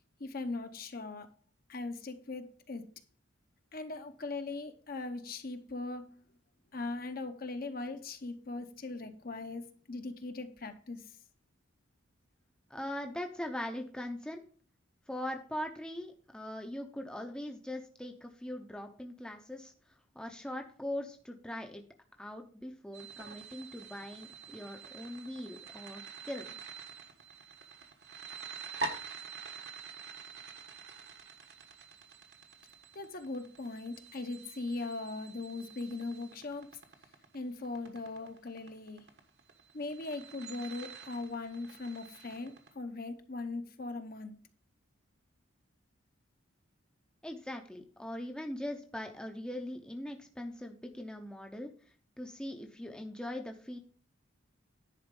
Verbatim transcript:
If I'm not sure, I'll stick with it. And a ukulele uh, with cheaper uh, and a ukulele while cheaper still requires dedicated practice. Uh, that's a valid concern. For pottery, uh, you could always just take a few drop in classes or short course to try it out before committing to buying your own wheel or kiln. That's a good point. I did see uh, those beginner workshops, and for the ukulele, maybe I could borrow uh, one from a friend or rent one for a month. Exactly, or even just buy a really inexpensive beginner model to see if you enjoy the feat.